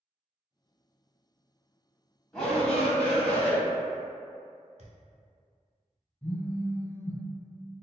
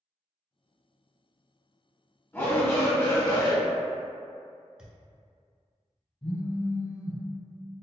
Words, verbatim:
(no speech)